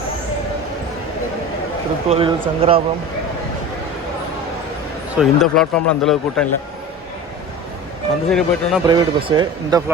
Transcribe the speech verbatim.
திருக்கோவில் சங்கராபுரம். ஸோ இந்த பிளாட்ஃபார்மில் அந்தளவுக்கு கூட்டம் இல்லை. அந்த சைடு போய்ட்டோம்னா ப்ரைவேட் பஸ்ஸு. இந்த